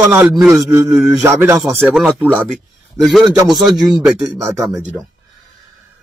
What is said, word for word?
On a mis le, le, le javet dans son cerveau, on a tout lavé. Le jour où on sort d'une bête, attends, mais dis donc.